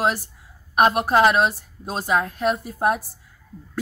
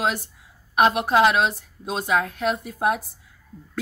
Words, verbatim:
avocados, those are healthy fats.